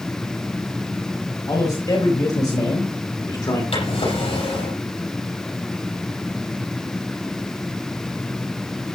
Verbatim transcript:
Almost every businessman is trying to.